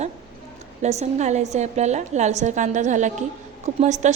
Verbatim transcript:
लसूण घालायचं आहे आपल्याला. लालसर कांदा झाला की खूप मस्त